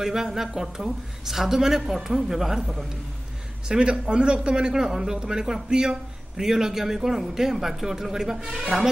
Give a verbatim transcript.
कहवा ना कठ साधु माने कठ व्यवहार करते सेमिति अनुरक्त माने कौन अनुरक्त माने कौन प्रिय प्रिय लगे आम कौन गोटे वाक्य गठन करवा। राम